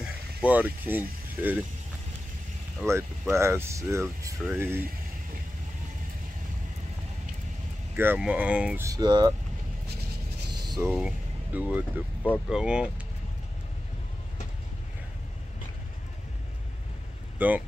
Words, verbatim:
Barter King Petty. I like to buy, sell, trade. Got my own shop, so do what the fuck I want. Dump